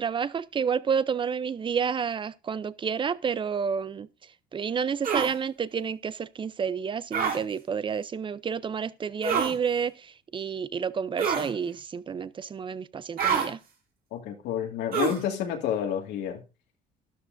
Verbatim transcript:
trabajo es que igual puedo tomarme mis días cuando quiera, pero mm, y no necesariamente tienen que ser quince días, sino que di- podría decirme, quiero tomar este día libre y, y lo converso y simplemente se mueven mis pacientes y ya. Ok, cool. Me me gusta esa metodología.